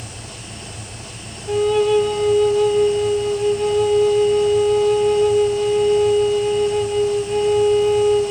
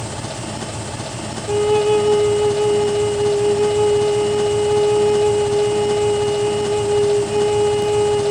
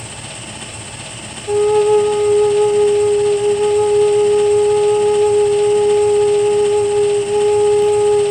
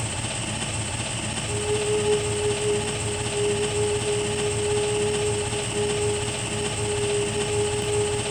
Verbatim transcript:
(no speech)